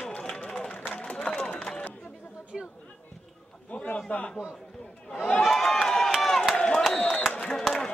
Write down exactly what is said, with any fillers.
Keby sa točil. Teraz dáme gól.